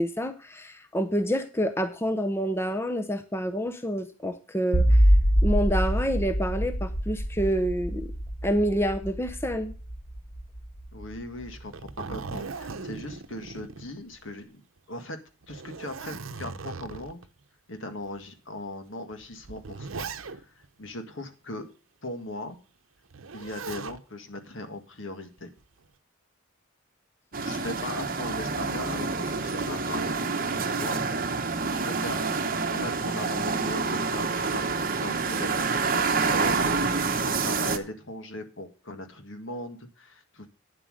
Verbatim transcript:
Et ça, on peut dire qu'apprendre mandarin ne sert pas à grand chose. Or que mandarin, il est parlé par plus qu'un milliard de personnes. Oui, oui, je comprends complètement. C'est juste que je dis ce que j'ai. En fait, tout ce que tu apprends, tu apprends comme langue est un enregis- en enrichissement pour soi. Mais je trouve que pour moi, il y a des langues que je mettrais en priorité. Je vais pas apprendre l'espagnol alors que je ne sais pas parler couramment. Je préfère mettre en avant l'anglais que je parle couramment. Je vais aller à l'étranger pour connaître du monde, tout,